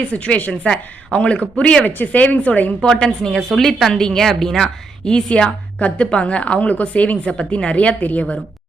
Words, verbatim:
சிச்சுவேஷன்ஸை அவங்களுக்கு புரிய வச்சு சேவிங்ஸோட இம்பார்ட்டன்ஸ் நீங்கள் சொல்லி தந்தீங்க அப்படின்னா ஈஸியாக கற்றுப்பாங்க. அவங்களுக்கும் சேவிங்ஸை பற்றி நிறையா தெரிய வரும்.